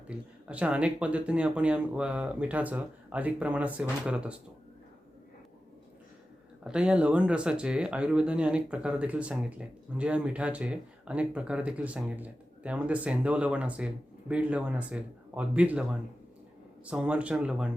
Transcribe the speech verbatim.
अशा अनेक पद्धतीने आपण या मिठाचं अधिक प्रमाणात सेवन करत असतो. आता या लवण रसाचे आयुर्वेदाने अनेक प्रकार देखील सांगितले आहेत, म्हणजे या मिठाचे अनेक प्रकार देखील सांगितले आहेत. त्यामध्ये सेंधव लवण असेल, बीड लवण असेल, औद्भिद लवण, संवर्षण लवण,